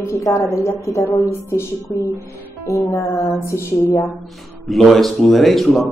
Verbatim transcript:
verificare degli atti terroristici qui in uh, Sicilia. Lo escluderei sulla